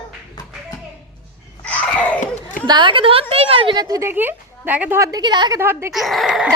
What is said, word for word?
দাদাকে ধরতেই পারবি না তুই, দেখি দাদাকে ধর, দেখি দাদাকে ধর দেখি।